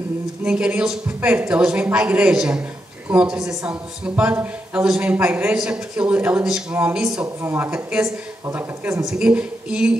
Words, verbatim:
nem querem eles por perto, elas vêm para a igreja. Com a autorização do senhor Padre, elas vêm para a igreja porque ele, ela diz que vão à missa ou que vão à catequese, ou da catequese, não sei o quê, e,